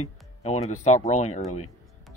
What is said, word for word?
I wanted to stop rolling early.